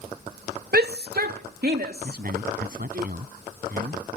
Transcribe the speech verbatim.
Mister Penis. Miss Bennet has slept ill and